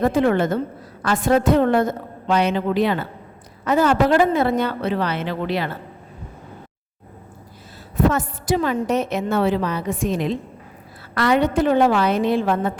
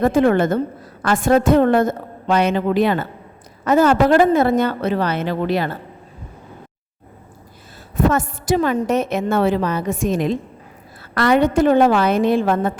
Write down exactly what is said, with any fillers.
വേഗത്തിലുള്ളതും അശ്രദ്ധയുള്ള വായന കൂടിയാണ്. അത് അപകടം നിറഞ്ഞ ഒരു വായന കൂടിയാണ്. ഫസ്റ്റ് മൺഡേ എന്ന ഒരു മാഗസീനിൽ ആഴത്തിലുള്ള വായനയിൽ വന്ന